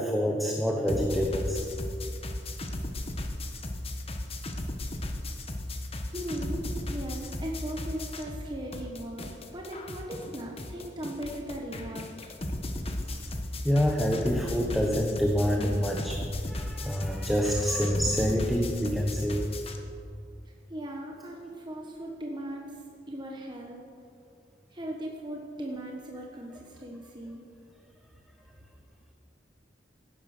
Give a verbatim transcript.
Fruits, not vegetables. Hmm, yes, and work is frustrating work, but effort is nothing compared to the reward. Yeah, healthy food doesn't demand much, uh, just sincerity, we can say. Yeah, and fast food demands your health. Healthy food demands your consistency.